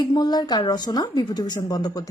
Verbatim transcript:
মোল্লার কার রচনা বিভূতিভূষণ বন্দ্যোপাধ্যায়।